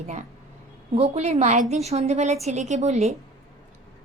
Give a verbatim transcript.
না। গোকুলের মা একদিন সন্ধেবেলা ছেলেকে বললে,